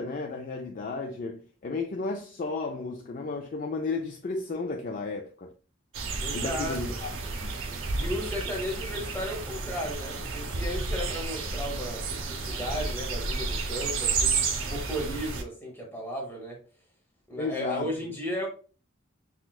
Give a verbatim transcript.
né, da realidade. É meio que não é só a música, né, mas acho que é uma maneira de expressão daquela época. Exato. E o sertanejo universitário é o contrário, né? Se antes era para mostrar uma simplicidade, né, da vida do campo, assim, bucolismo, assim, que é a palavra, né? É, hoje em dia